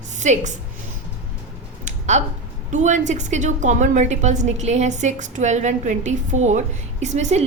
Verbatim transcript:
Six. अब to and six के जो कॉमन मल्टीपल्स निकले हैं six, twelve and twenty four, इसमें से